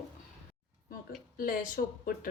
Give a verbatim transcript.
നമുക്ക് ലേശം ഉപ്പിട്ട്